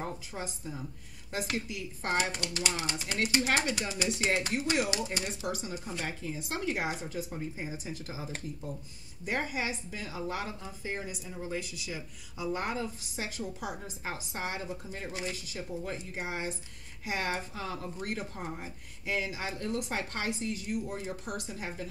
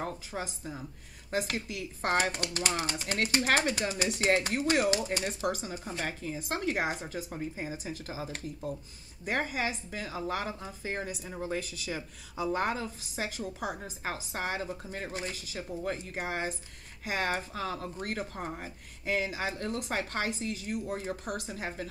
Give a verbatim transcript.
Don't trust them. Let's get the Five of Wands. And if you haven't done this yet, you will, and this person will come back in. Some of you guys are just going to be paying attention to other people. There has been a lot of unfairness in a relationship. A lot of sexual partners outside of a committed relationship or what you guys have um, agreed upon. And I, it looks like Pisces, you or your person have been